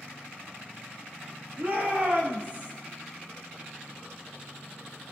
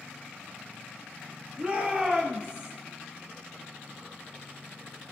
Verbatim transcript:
Run!